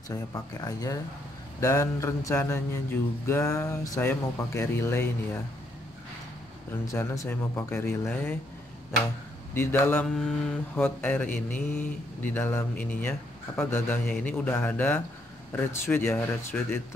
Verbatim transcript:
saya pakai aja. Dan rencananya juga saya mau pakai relay nih ya. Rencana saya mau pakai relay. Nah, di dalam hot air ini, di dalam ininya apa gagangnya ini udah ada red switch ya. Red switch itu